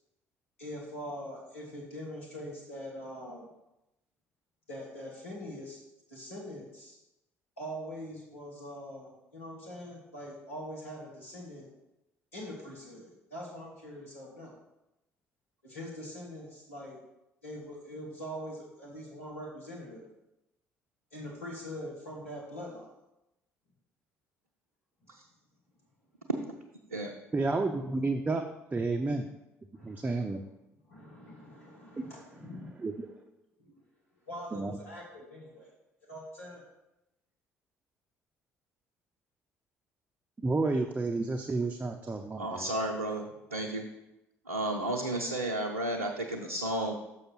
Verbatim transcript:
if uh if it demonstrates that um that that Phineas descendants always was uh you know what I'm saying, like always had a descendant in the priesthood. That's what I'm curious of now. If his descendants, like, they were, it was always at least one representative in the priesthood from that bloodline. Yeah. Yeah, I would just believe God. Say amen. You know what I'm saying? Like, While you it know, was active anyway. You know what I'm saying? who are you, Euclides? I see you was trying to talk. My Oh, bad. sorry, brother. Thank you. Um, I was gonna say I read, I think in the Psalm